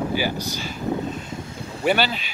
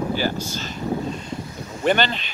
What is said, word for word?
Yes. There are women